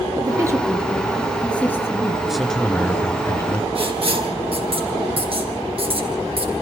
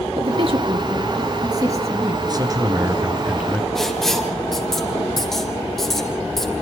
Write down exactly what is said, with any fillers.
Central America.